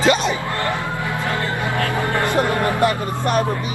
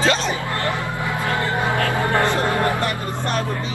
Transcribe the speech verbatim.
tight. Show you the back of the cyber beat.